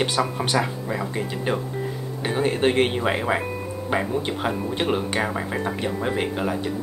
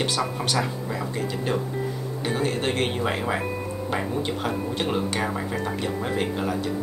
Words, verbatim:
chụp xong không sao, về học kỳ chỉnh được. Đừng có nghĩ tư duy như vậy các bạn. Bạn muốn chụp hình, muốn chất lượng cao, bạn phải tập dần với việc gọi là chỉnh